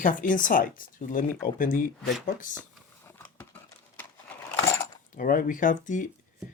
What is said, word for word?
have inside. So let me open the deck box. All right, we have the